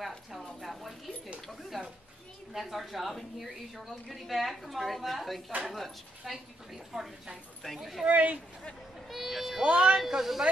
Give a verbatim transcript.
out and tell them about what you do. Okay. So that's our job, and here is your little goodie bag from all of us. Thank you so very much. Thank you for being part of the chamber. Thank you. Three. One, because the